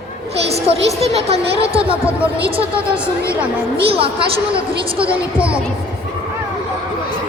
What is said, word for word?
Ќе искористиме камерата на подморницата да зумираме. Мила, кажи му на Грицко да ни помогне.